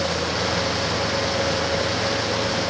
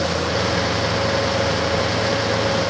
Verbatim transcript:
(no speech)